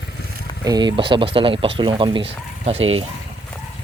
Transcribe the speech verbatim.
eh basta basta lang ipastol yung kambing kasi